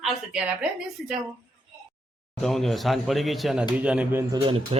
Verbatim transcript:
આવશે ત્યારે આપણે બેસી જાવ. તો સાંજ પડી ગઈ છે અને રીજાની બેન તો